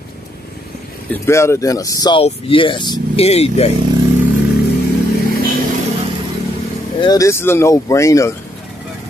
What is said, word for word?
is better than a soft yes any day. Yeah, this is a no-brainer.